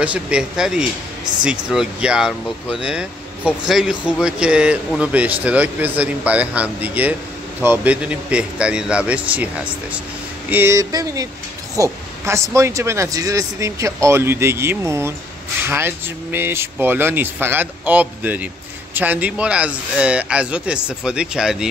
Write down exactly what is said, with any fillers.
باشه بهتری سیکل رو گرم بکنه، خب خیلی خوبه که اونو به اشتراک بذاریم برای همدیگه تا بدونیم بهترین روش چی هستش. ببینید خب پس ما اینجا به نتیجه رسیدیم که آلودگیمون حجمش بالا نیست، فقط آب داریم. چندین بار از ازوت استفاده کردیم